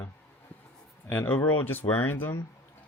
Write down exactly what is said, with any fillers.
And overall, just wearing them,